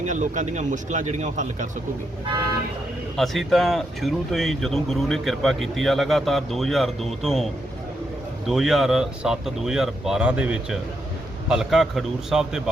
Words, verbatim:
ਲੋਕਾਂ ਦੀਆਂ ਮੁਸ਼ਕਲਾਂ ਜਿਹੜੀਆਂ ਉਹ ਹੱਲ ਕਰ ਸਕੂਗੀ। ਅਸੀਂ ਤਾਂ ਸ਼ੁਰੂ ਤੋਂ ਹੀ ਜਦੋਂ ਗੁਰੂ ਨੇ ਕਿਰਪਾ ਕੀਤੀ ਆ ਲਗਾਤਾਰ ਦੋ ਹਜ਼ਾਰ ਦੋ ਤੋਂ ਦੋ ਹਜ਼ਾਰ ਸੱਤ ਦੋ ਹਜ਼ਾਰ ਬਾਰਾਂ ਦੇ ਵਿੱਚ ਹਲਕਾ ਖਡੂਰ ਸਾਹਿਬ ਤੇ